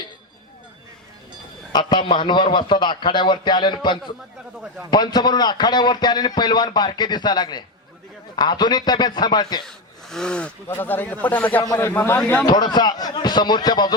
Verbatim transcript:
आता महानवर वस्ताद आखाड्यावरती आले आणि पंच पंच म्हणून आखाड्यावरती आले आणि पैलवान बारके दिसायला लागले. अजूनही तब्येत सांभाळते. थोडसा समोरच्या बाजूला